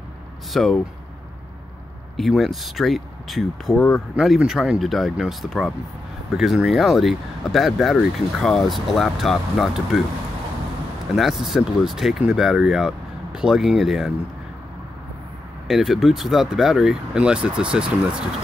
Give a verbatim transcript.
So he went straight to poor, not even trying to diagnose the problem, because in reality, a bad battery can cause a laptop not to boot. And that's as simple as taking the battery out, plugging it in, and if it boots without the battery, unless it's a system that's